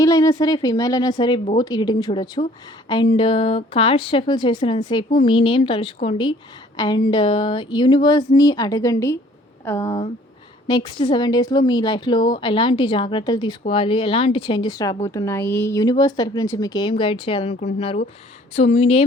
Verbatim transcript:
Male అయినా సరే female అయినా సరే బోత్ ఈ రీడింగ్ చూడొచ్చు. And cards shuffle చేసినంతసేపు me name తలుచుకోండి అండ్ యూనివర్స్ని అడగండి నెక్స్ట్ సెవెన్ డేస్లో మీ లైఫ్లో ఎలాంటి జాగ్రత్తలు తీసుకోవాలి, ఎలాంటి చేంజెస్ రాబోతున్నాయి, యూనివర్స్ తరఫు నుంచి మీకు ఏం గైడ్ చేయాలనుకుంటున్నారు. సో మీ నేమ్